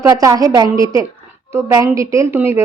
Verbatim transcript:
महत्त्वाचं आहे bank detail. तो बँक डिटेल तुम्ही